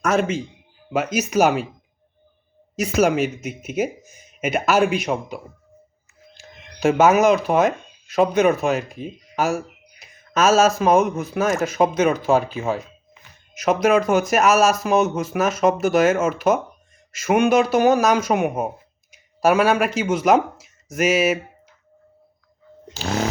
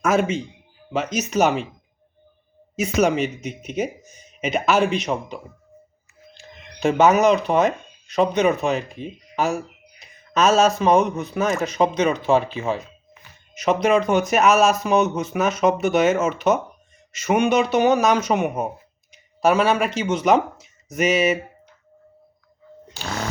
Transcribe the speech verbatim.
আরবি বা ইসলামিক, ইসলামের দিক থেকে এটা আরবি শব্দ। তো বাংলা অর্থ হয়, শব্দের অর্থ হয় আর কি আল আল আসমাউল হুসনা, এটা শব্দের অর্থ আর কি হয়, শব্দের অর্থ হচ্ছে আল আসমাউল হুসনা শব্দদ্বয়ের অর্থ সুন্দরতম নামসমূহ। তার মানে আমরা কি বুঝলাম যে